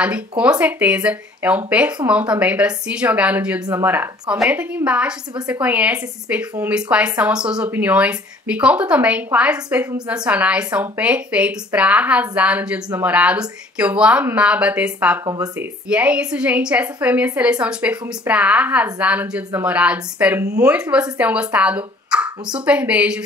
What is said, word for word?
E com certeza é um perfumão também pra se jogar no Dia dos Namorados. Comenta aqui embaixo se você conhece esses perfumes, quais são as suas opiniões. Me conta também quais os perfumes nacionais são perfeitos pra arrasar no Dia dos Namorados, que eu vou amar bater esse papo com vocês. E é isso, gente. Essa foi a minha seleção de perfumes pra arrasar no Dia dos Namorados. Espero muito que vocês tenham gostado. Um super beijo.